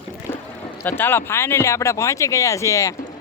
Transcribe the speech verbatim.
તો ચાલો ફાઇનલી આપણે પહોંચી ગયા છીએ